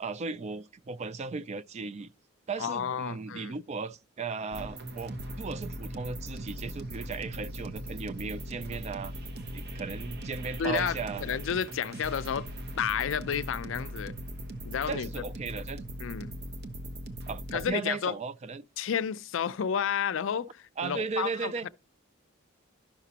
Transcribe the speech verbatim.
啊，所以我我本身会比较介意。但是，啊，嗯，你如嗯。果呃，我如果是普通的肢体接触，比如讲，诶，很久的朋友没有见面啊，你可能见面对啦，抱一下，可能就是讲笑的时候打一下对方这样子，你知道这样子是 女生，OK 的，这样嗯，啊，可是你我不要那讲说一种哦，可能牵手啊，然后啊，对对拥抱对对对，这种很